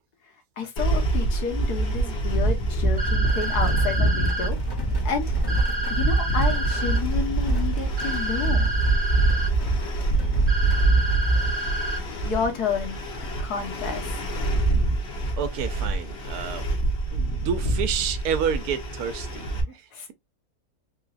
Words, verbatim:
I saw a pigeon doing this weird jerking thing outside my window, and you know, I genuinely needed to know. Your turn. Confess. Okay, fine. Uh, do fish ever get thirsty?